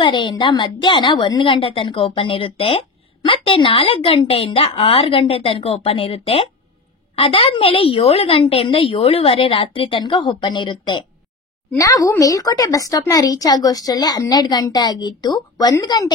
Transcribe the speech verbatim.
ಹತ್ತುವರೆಯಿಂದ ಮಧ್ಯಾಹ್ನ ಒಂದ್ ಗಂಟೆ ತನಕ ಓಪನ್ ಇರುತ್ತೆ. ಮತ್ತೆ ನಾಲ್ಕು ಗಂಟೆಯಿಂದ ಆರು ಗಂಟೆ ತನಕ ಓಪನ್ ಇರುತ್ತೆ. ಅದಾದ್ಮೇಲೆ ಏಳು ಗಂಟೆಯಿಂದ ಏಳುವರೆ ರಾತ್ರಿ ತನಕ ಓಪನ್ ಇರುತ್ತೆ. ನಾವು ಮೇಲ್ಕೋಟೆ ಬಸ್ ಸ್ಟಾಪ್ ನ ರೀಚ್ ಆಗೋಷ್ಟರಲ್ಲೇ ಹನ್ನೆರಡು ಗಂಟೆ ಆಗಿತ್ತು. ಒಂದ್ ಗಂಟೆ